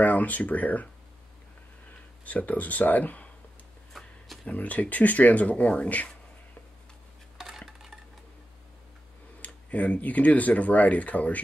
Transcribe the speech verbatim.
brown super hair. Set those aside. I'm going to take two strands of orange. And you can do this in a variety of colors.